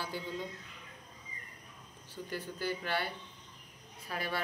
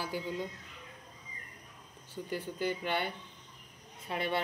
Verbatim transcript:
রাতে হলো শুতে শুতে প্রায় সাড়ে বারো